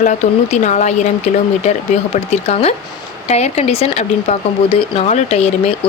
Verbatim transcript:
தொண்ணூற்றி நாலாயிரம் kilometre உபயோகப்படுத்தியிருக்காங்க. Tyre condition அப்படின்னு பார்க்கும்போது நாலு டயருமே